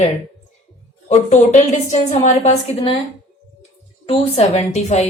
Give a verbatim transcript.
और total distance हमारे पास कितना है टू सेवेंटी फाइव